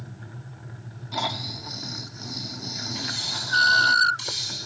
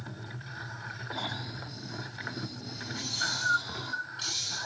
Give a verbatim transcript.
(no speech)